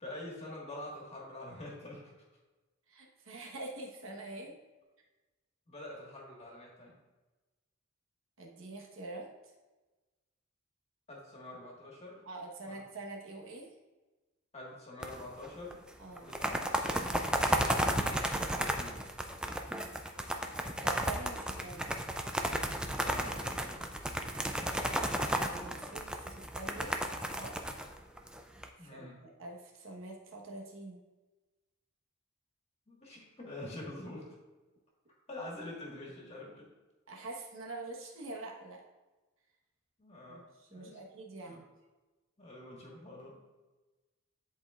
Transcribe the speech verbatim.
في أي سنة اندلعت الحرب العالمية؟ في أي سنة إيه؟ بدأت الحرب العالمية الثانية. اديني اختيارات. ألف وتسعمية وأربعتاشر، اه سنة سنة ايه وايه؟ ألف وتسعمية وأربعتاشر، اه مم. ألف وتسعمية وتسعة وتلاتين. ماشي مظبوط. أنا حاسس إن أنت بتغش مش عارف ليه. حاسس ان انا بغش هي لا لا، آه مش مش ماشي. اكيد يعني. غالبا نشوف الحوار ده.